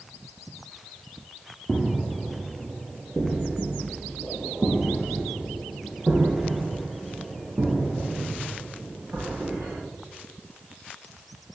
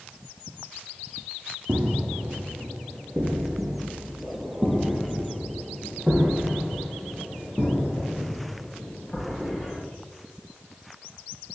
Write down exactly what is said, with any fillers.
(no speech)